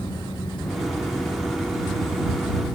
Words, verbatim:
(no speech)